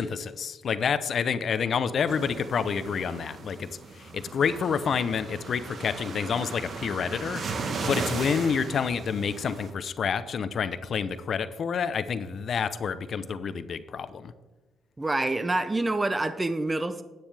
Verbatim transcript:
synthesis. Like that's, I think, I think almost everybody could probably agree on that. Like it's, it's great for refinement. It's great for catching things, almost like a peer editor. But it's when you're telling it to make something from scratch and then trying to claim the credit for that, I think that's where it becomes the really big problem. Right. And I, you know what, I think middle